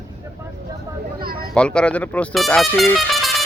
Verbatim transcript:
ফল করার জন্য প্রস্তুত আছি।